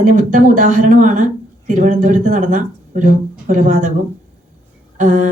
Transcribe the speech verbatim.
അതിന് ഉത്തമ ഉദാഹരണമാണ് തിരുവനന്തപുരത്ത് നടന്ന ഒരു കൊലപാതകവും